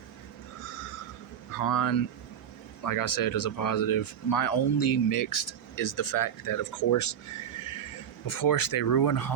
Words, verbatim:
Han, like I said, is a positive. My only mixed is the fact that, of course, of course, they ruined Han.